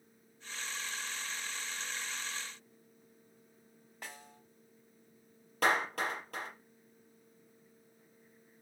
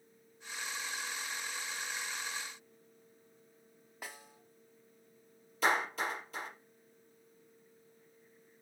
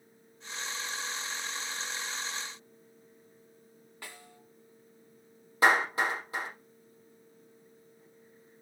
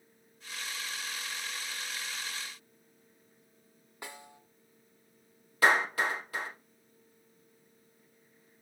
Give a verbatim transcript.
(no speech)